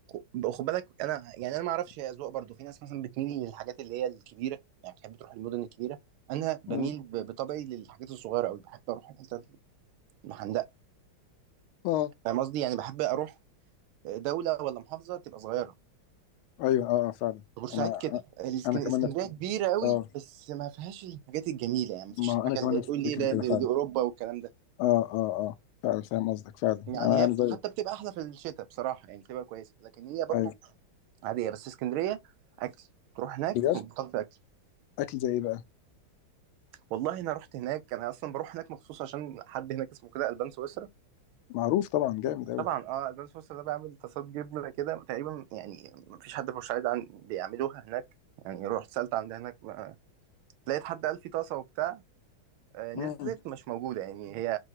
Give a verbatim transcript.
خ- خد بالك انا يعني انا ما اعرفش، هي اذواق برضو. في ناس مثلا بتميل للحاجات اللي هي الكبيره، يعني بتحب تروح المدن الكبيره. انا مم. بميل ب- بطبعي للحاجات الصغيره قوي، بحب اروح الحتت المحندقه. اه. فاهم قصدي؟ يعني بحب اروح دوله ولا محافظه تبقى صغيره. ايوه اه آه، فعلا. بورسعيد انا كده، انا الاسكن- كمان نفس. اسكندريه كبيره قوي اه. بس ما فيهاش الحاجات الجميله، يعني ما فيش ما انا الحاجات كمان اللي نفس تقول ايه الفكره ده، كده دي, دي فعلا. اوروبا والكلام ده. اه اه اه فعلا فاهم قصدك فعلا، يعني آه هي انا زيك. حتى بتبقى احلى في الشتاء بصراحه، يعني بتبقى كويسه، لكن هي برضو ايوه. عاديه. بس اسكندريه اكل، تروح هناك بجد؟ تنبسط في اكل. اكل زي ايه بقى؟ والله انا رحت هناك، انا اصلا بروح هناك مخصوص عشان حد هناك اسمه كده البان سويسرا. معروف طبعا، جامد قوي. طبعا اه، البان سويسرا ده بيعمل طاسات جبنه كده تقريبا، يعني مفيش حد في بورسعيد عن بيعملوها هناك. يعني رحت سالت عند هناك، آه، لقيت حد قال في طاسه وبتاع، آه، امم. نزلت مش موجوده، يعني هي